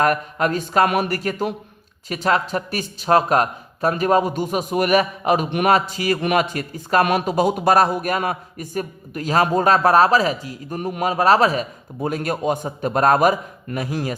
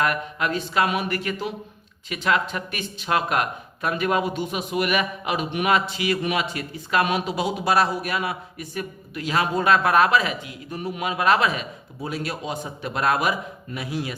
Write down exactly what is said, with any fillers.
अब इसका मान देखिए तो छः छः छत्तीस, छः का समझे बाबू दो सौ सोलह और गुना छः गुना छः, इसका मान तो बहुत बड़ा हो गया ना। इससे तो यहाँ बोल रहा है बराबर है जी, ये दोनों मान बराबर है, तो बोलेंगे असत्य, बराबर नहीं है।